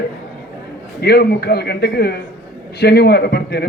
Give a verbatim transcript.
ಏಳು ಮುಕ್ಕಾಲು ಗಂಟೆಗೆ ಶನಿವಾರ ಬರ್ತೇನೆ.